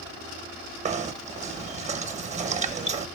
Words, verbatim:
(no speech)